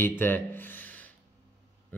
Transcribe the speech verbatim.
Itt